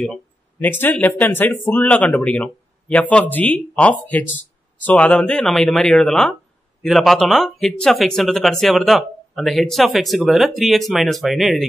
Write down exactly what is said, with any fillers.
Next left hand side ஃபுல்லா கண்டுபிடிக்கணும். F of G of H. So அதை வந்து நம்ம இது மாதிரி எழுதலாம். இதுல பார்த்தோம்னா ஹெச் ஆஃப் எக்ஸ்ன்றது கடைசியா வருதா, அந்த ஹெச் ஆஃப் எக்ஸுக்கு பதிலாக த்ரீ எக்ஸ் மைனஸ் ஃபைவ்னு எழுதி